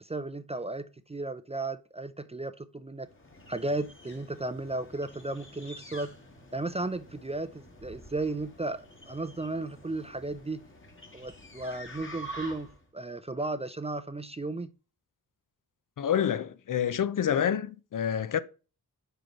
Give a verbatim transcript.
بسبب اللي أنت أوقات كتيرة بتلاقي عيلتك اللي هي بتطلب منك حاجات اللي أنت تعملها وكده، فده ممكن يفصلك. يعني مثلا عندك فيديوهات إز- ازاي ان انت انظم انا كل الحاجات دي وأت- وادمجهم كلهم في آه، في بعض عشان اعرف امشي يومي. هقول لك، آه، شفت زمان آه، كابتن